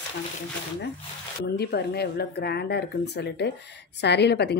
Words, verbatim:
காமிக்கிறேன் பாருங்கள். முந்தி பாருங்கள் எவ்வளோ கிராண்டாக இருக்குதுன்னு சொல்லிட்டு. சாரியில் பார்த்தீங்கன்னா